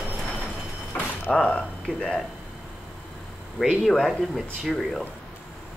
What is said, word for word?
Ah, look at that. Radioactive material.